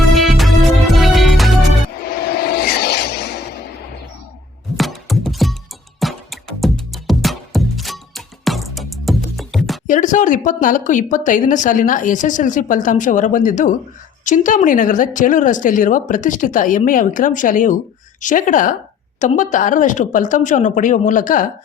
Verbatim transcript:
ಎರಡು ಸಾವಿರದ ಇಪ್ಪತ್ತ್ನಾಲ್ಕು ಇಪ್ಪತ್ತೈದನೇ ಸಾಲಿನ ಎಸ್ ಎಸ್ ಎಲ್ ಸಿ ಫಲಿತಾಂಶ ಹೊರಬಂದಿದ್ದು, ಚಿಂತಾಮಣಿ ನಗರದ ಚೇಳೂರು ರಸ್ತೆಯಲ್ಲಿರುವ ಪ್ರತಿಷ್ಠಿತ ಹೆಮ್ಮೆಯ ವಿಕ್ರಮ್ ಶಾಲೆಯು ಶೇಕಡ ತೊಂಬತ್ತಾರರಷ್ಟು ಫಲಿತಾಂಶವನ್ನು ಪಡೆಯುವ ಮೂಲಕ